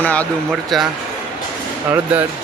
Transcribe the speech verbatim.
આદુ મરચાં હળદર